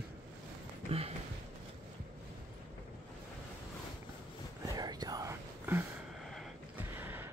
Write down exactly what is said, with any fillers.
There we go.